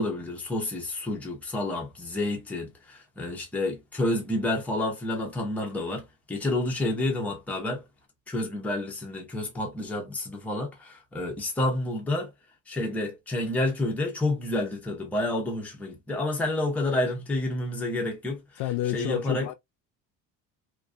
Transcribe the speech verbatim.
olabilir. Sosis, sucuk, salam, zeytin, e, işte köz biber falan filan atanlar da var. Geçen onu şeyde yedim hatta ben. Köz biberlisini, köz patlıcanlısını falan. E, İstanbul'da şeyde Çengelköy'de çok güzeldi tadı. Bayağı o da hoşuma gitti. Ama seninle o kadar ayrıntıya girmemize gerek yok. Sen de Şey çok çok yaparak